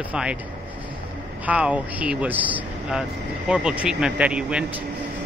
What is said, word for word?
How he was, uh, horrible treatment that he went